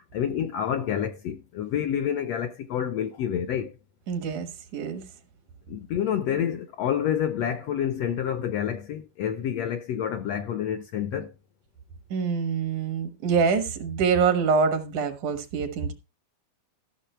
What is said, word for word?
I mean, in our galaxy, we live in a galaxy called Milky Way, right? Yes, yes. Do you know there is always a black hole in center of the galaxy? Every galaxy got a black hole in its center. Mm, yes, there are a lot of black holes we are thinking.